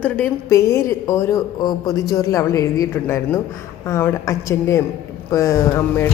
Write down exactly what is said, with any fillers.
ഓരോരുത്തരുടെയും പേര് ഓരോ പൊതിച്ചോറിൽ അവൾ എഴുതിയിട്ടുണ്ടായിരുന്നു. അവിടെ അച്ഛൻ്റെയും അമ്മയുടെ